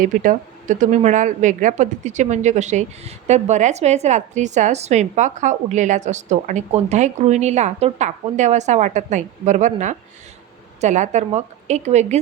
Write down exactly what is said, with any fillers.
थालीपीठं तर तुम्ही म्हणाल वेगळ्या पद्धतीचे म्हणजे कसे, तर बऱ्याच वेळेस रात्रीचा स्वयंपाक हा उरलेलाच असतो आणि कोणत्याही गृहिणीला तो टाकून द्यावासा वाटत नाही, बरोबर ना. चला तर मग एक वेगळी